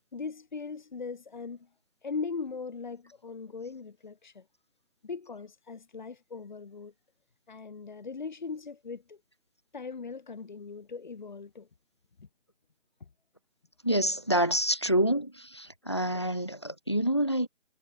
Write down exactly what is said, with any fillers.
This feels less an ending, more like ongoing reflection. Because as life overgoes and uh, relationship with time will continue to evolve too. Yes, that's true. And uh, you know, like